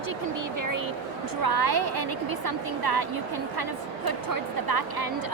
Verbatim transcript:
It can be very dry, and it can be something that you can kind of put towards the back end